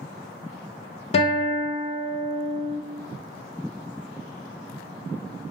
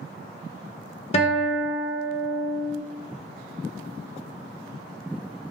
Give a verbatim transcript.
(no speech)